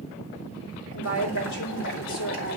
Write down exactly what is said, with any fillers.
biometric surgery.